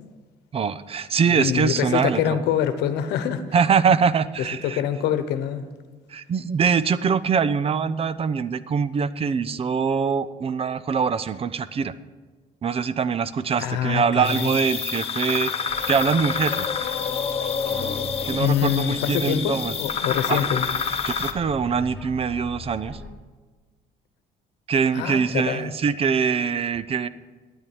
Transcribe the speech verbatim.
Oh, sí, es que Y suena resulta que era un loco. cover, pues no. Resultó que era un cover que no. De hecho, creo que hay una banda también de cumbia que hizo una colaboración con Shakira. No sé si también la escuchaste, que Ah, habla algo del pues. jefe, que hablan de un jefe, que no recuerdo muy mm, ¿Fue hace bien el tiempo nombre. o, o Ah, reciente? yo creo que un añito y medio, dos años, que, que Ah, dice, será. sí, que, que